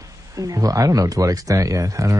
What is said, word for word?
you know. Well, I don't know to what extent yet. I don't